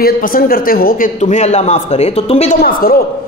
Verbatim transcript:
पसंद करते हो कि तुम्हें अल्लाह माफ करे तो तुम भी तो माफ करो।